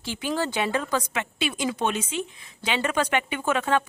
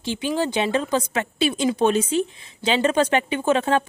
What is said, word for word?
keeping gender perspective in policy, gender perspective को रखना